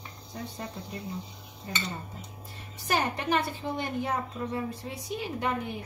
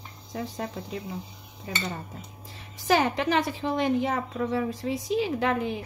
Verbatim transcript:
Це все потрібно прибирати. Все, п'ятнадцять хвилин я проведу свій сік, далі